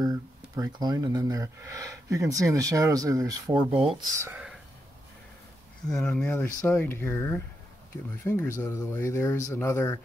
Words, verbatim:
brake line, and then there you can see in the shadows there there's four bolts. And then on the other side here, get my fingers out of the way, there's another